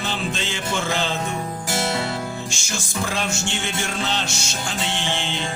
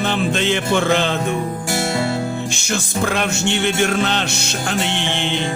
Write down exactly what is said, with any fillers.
Нам дає пораду, що справжній вибір наш, а не її.